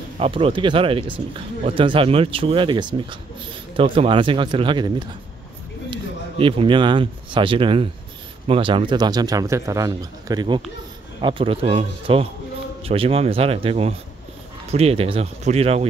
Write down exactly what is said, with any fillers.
앞으로 어떻게 살아야 되겠습니까? 어떤 삶을 추구해야 되겠습니까? 더욱더 많은 생각들을 하게 됩니다. 이 분명한 사실은 뭔가 잘못해도 한참 잘못했다라는 것, 그리고 앞으로도 더 조심하며 살아야 되고, 불의에 대해서, 불의라고